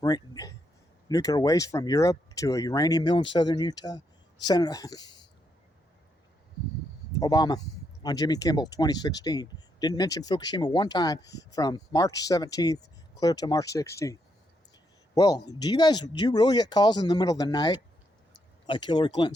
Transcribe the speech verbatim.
bring nuclear waste from Europe to a uranium mill in southern Utah? Senator Obama on Jimmy Kimmel, twenty sixteen. Didn't mention Fukushima one time from March seventeenth clear to March sixteenth. Well, do you guys, do you really get calls in the middle of the night like Hillary Clinton